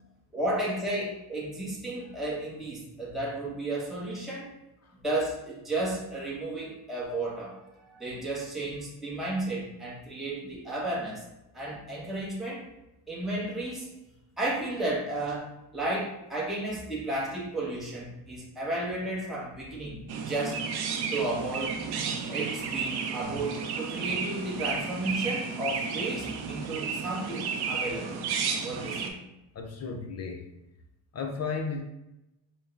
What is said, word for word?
What exactly existing uh, in these uh, that would be a solution does just removing a water. They just change the mindset and create the awareness and encouragement inventories. I feel that uh, light against the plastic pollution is evaluated from beginning just to avoid it's been about to create the transformation of waste into something available. What do you say? Absolutely. I find